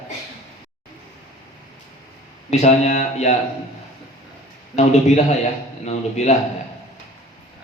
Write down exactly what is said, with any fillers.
Misalnya ya naudzubillah lah ya, naudzubillah ya.